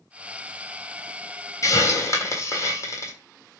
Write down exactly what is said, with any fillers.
(no speech)